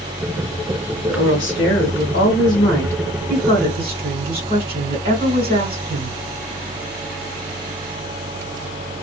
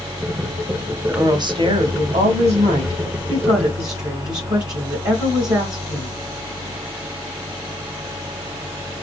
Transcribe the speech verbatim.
The Earl stared with all his might. He thought it the strangest question that ever was asked him.